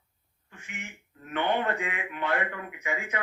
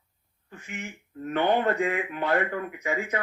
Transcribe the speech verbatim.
ਤੁਸੀਂ ਨੌ ਵਜੇ ਮਾਡਲ ਟਾਊਨ ਕਚਹਿਰੀ ਚ